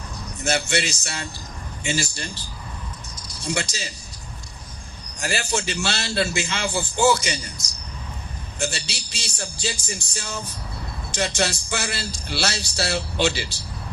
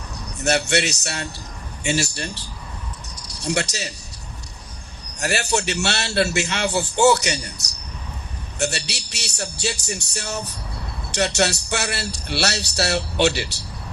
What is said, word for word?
in that very sad incident. Number ten, I therefore demand on behalf of all Kenyans that the D P subjects himself to a transparent lifestyle audit